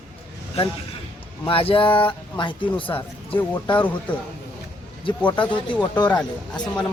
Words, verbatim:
कारण माझ्या माहितीनुसार जे ओटावर होतं, जी पोटात होती ओटावर आले असं मला